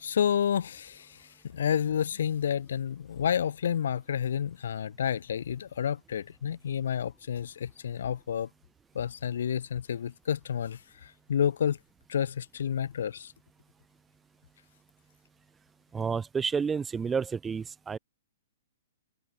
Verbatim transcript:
So, as we were saying that, then why offline market hasn't uh, died? Like it adopted, you know, E M I options, exchange offer, personal relationship with customer, local trust still matters. Uh, especially in similar cities. I